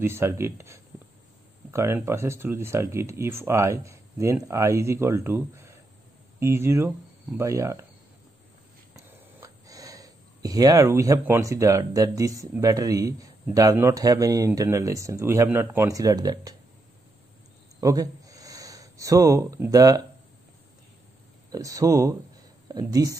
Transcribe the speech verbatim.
the circuit, current passes through the circuit. If I, then I is equal to E zero by R. Here we have considered that this battery does not have any internal resistance. We have not considered that. Okay, so the so this